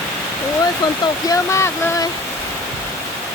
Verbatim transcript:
โอ้ยฝนตกเยอะมากเลย